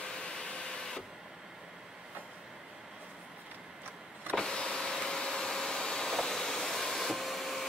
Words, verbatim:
(no speech)